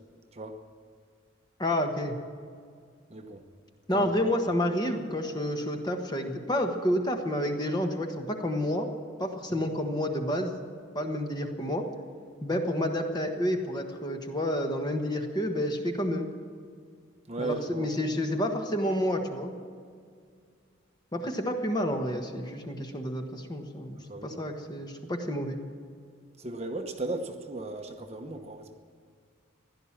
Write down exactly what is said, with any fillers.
tu vois. Ah, ok. Mais bon. Non, en vrai, moi, ça m'arrive quand je, je suis au taf, je suis avec des... pas que au taf, mais avec des gens, tu vois, qui sont pas comme moi, pas forcément comme moi de base, pas le même délire que moi. Ben, pour m'adapter à eux et pour être, euh, tu vois, dans le même délire qu'eux, ben, je fais comme eux. Ouais, Alors, je c'est- mais vois. c'est c'est pas forcément moi, tu vois. Mais après, c'est pas plus mal en vrai, c'est juste une question d'adaptation. ça. Je trouve pas J'avoue. ça que c'est, je trouve pas que c'est mauvais. C'est vrai, ouais, tu t'adaptes surtout à chaque environnement, quoi, en raison.